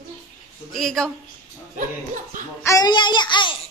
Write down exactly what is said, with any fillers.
Sige, go. Ay, ay, ay, ay.